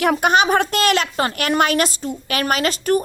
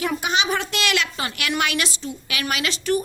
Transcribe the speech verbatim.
कि हम कहाँ भरते हैं electron, N minus two, N minus two